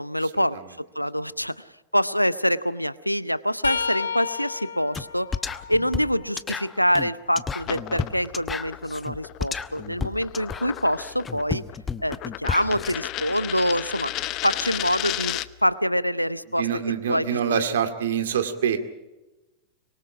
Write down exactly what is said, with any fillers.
Me lo trovo Assolutamente, appunto, cioè, assolutamente. posso essere con mia figlia, posso essere in qualsiasi posto e non devo giustificare il fatto che sto bene dove sono. Ehm, quindi questo questo sì, ehm, voglio assolutamente farti avere le Di non di no di risposte non lasciarti in sospe